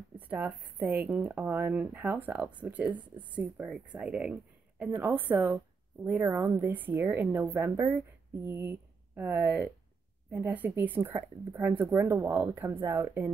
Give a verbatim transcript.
stuff saying on house elves, which is super exciting. And then also later on this year in November, the uh, Fantastic Beasts and Cri- the Crimes of Grindelwald comes out in